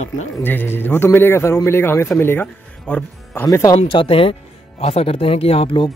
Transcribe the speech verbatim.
अपना। जी जी जी वो तो मिलेगा सर, वो मिलेगा, हमेशा मिलेगा। और हमेशा हम चाहते हैं, आशा करते हैं कि आप लोग